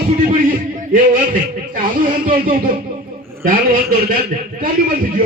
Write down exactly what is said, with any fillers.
છૂટી પડી એ વાત ચાલુ હમ તોડતો હતો ચાલુ હમ તોડતા ચાલુ બંધ થઈ ગયો